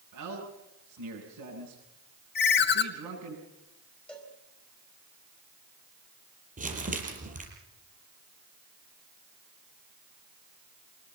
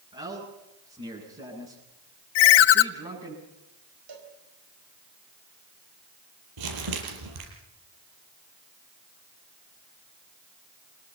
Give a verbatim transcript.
Well, sneered Sadness, be drunken.